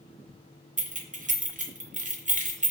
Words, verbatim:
(no speech)